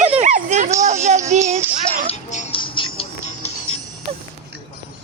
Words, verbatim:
This was a bitch.